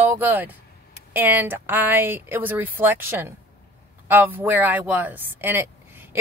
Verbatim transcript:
so good. And I, it was a reflection of where I was. And it,